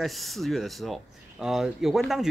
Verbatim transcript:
在四月的时候，呃，有关当局